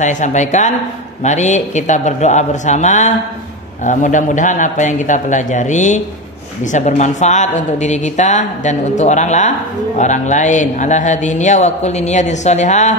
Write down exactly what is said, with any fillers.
Saya sampaikan, mari kita berdoa bersama. Mudah-mudahan apa yang kita pelajari bisa bermanfaat untuk diri kita dan untuk orang lah, orang lain. Ala hadhihi niyya wa kulli niyatin shalihah.